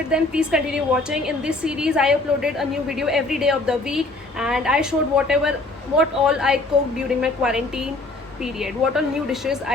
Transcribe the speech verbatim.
Then please continue watching. In this series I uploaded a new video every day of the week, and I showed whatever what all I cooked during my quarantine period, what all new dishes I